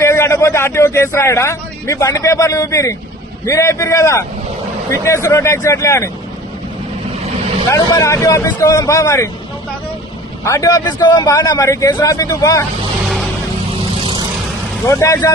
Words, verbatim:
కట్టకపోతే RTO case రాయడా? మీ బండి పేపర్లు చూపిరి, మీరే చెప్పారు కదా ఫిట్నెస్ రోడ్ ట్యాక్స్ కట్టలే అని. కాదు మరి ఆర్టీఓ ఆఫీస్ కోదాం బా, మరి ఆర్టీఓ ఆఫీస్ కోదాం బాగా, మరి కేసు రాపిద్దు బా రోడ్ ట్యాక్స్